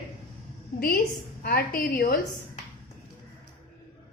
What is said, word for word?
These arterioles